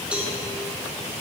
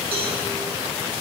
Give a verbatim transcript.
(no speech)